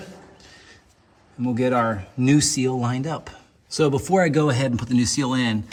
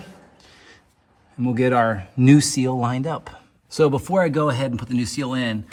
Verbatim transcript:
And we'll get our new seal lined up. So before I go ahead and put the new seal in,